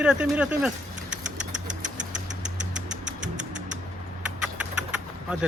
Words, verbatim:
Mira, mira, mira.